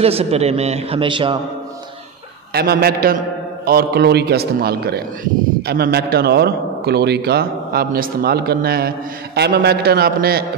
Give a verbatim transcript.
Spray में हमेशा emamectin और क्लोरी का इस्तेमाल करें। एमामेक्टिन और क्लोरी का आपने इस्तेमाल करना है। एमामेक्टिन आपने